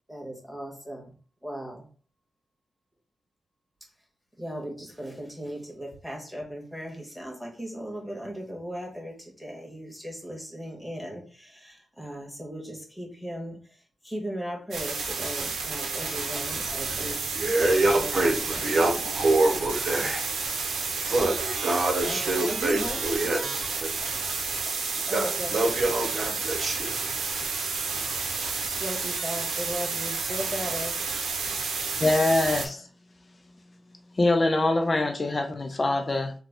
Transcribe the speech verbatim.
That is awesome. Wow. Y'all, we're just going to continue to lift Pastor up in prayer. He sounds like he's a little bit under the weather today. He was just listening in. Uh, so we'll just keep him keep him in our prayers today, uh, everyone. Yeah, y'all pray for me. I'm horrible today. But God is still faithful, yes. God, love you all. God bless you. Love you, Pastor. Love you. Feel better. Yes. Healing all around you, Heavenly Father.